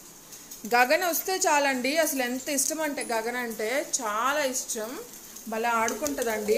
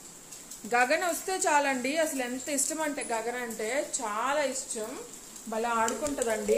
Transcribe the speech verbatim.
గగన్ వస్తే చాలండి, అసలు ఎంత ఇష్టం అంటే గగన్ అంటే చాలా ఇష్టం, భలే ఆడుకుంటుందండి.